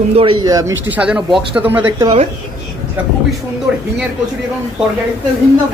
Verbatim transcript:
সুন্দর এই মিষ্টি সাজানো বক্সটা তোমরা দেখতে পাবে। এটা খুবই সুন্দর হিঙের কচুরি এবং তরকারিতে হিং